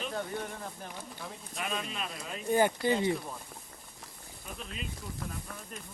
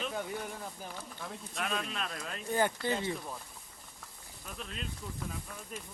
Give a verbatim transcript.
আপনি আমার আমি কিছু না রে ভাই এই একটা ভিউ তো রিলস করছেন আপনারা যে